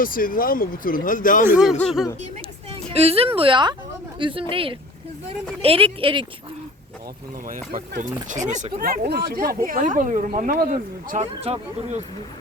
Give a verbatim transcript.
Olsaydı tamam mı bu turun? Hadi devam ediyoruz şimdi. Üzüm bu ya. Üzüm değil. Erik erik. Ne yapıyorsun lan manyak? Bak kolunu çizme sakın. Ya oğlum şimdi boklayıp alıyorum, anlamadınız mı? Çarp çarp duruyorsunuz.